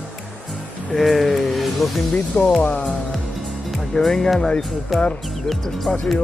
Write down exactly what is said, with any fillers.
Eh, los invito a, a que vengan a disfrutar de este espacio